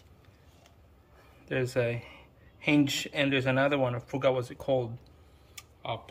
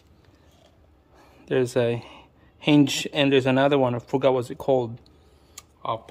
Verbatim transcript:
There's a hinge and there's another one, I forgot what's it called. Uh,